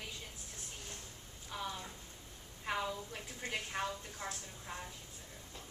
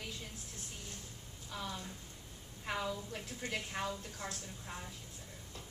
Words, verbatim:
simulations to see um, how, like to predict how the car's going to crash, et cetera.